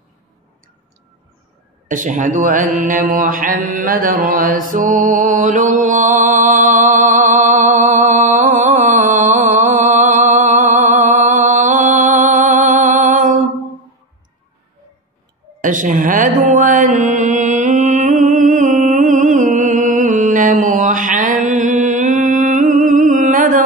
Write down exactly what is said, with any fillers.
أشهد أن محمدًا رسول الله أشهد أن محمدًا